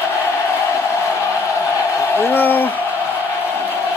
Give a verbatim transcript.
You know,